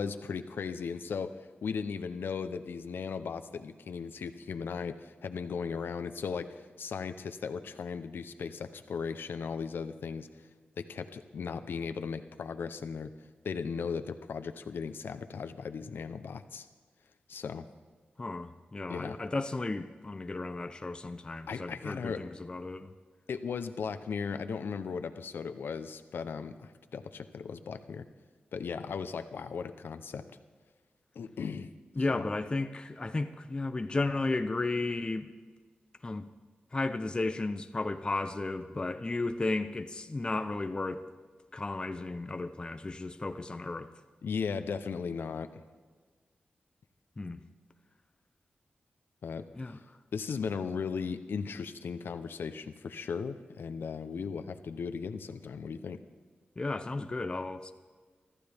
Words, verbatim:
was pretty crazy. And so we didn't even know that these nanobots that you can't even see with the human eye have been going around. And so like scientists that were trying to do space exploration and all these other things, they kept not being able to make progress, and their they didn't know that their projects were getting sabotaged by these nanobots. So, huh? Yeah, yeah. I, I definitely want to get around that show sometime because I've heard good things about it. It was Black Mirror. I don't remember what episode it was, but um, I have to double check that it was Black Mirror. But yeah, I was like, wow, what a concept. Yeah, but I think I think yeah, we generally agree. Um, privatization is probably positive, but you think it's not really worth colonizing other planets. We should just focus on Earth. Yeah, definitely not. Hmm. But yeah, this has been a really interesting conversation for sure, and uh, we will have to do it again sometime. What do you think? Yeah, sounds good. I'll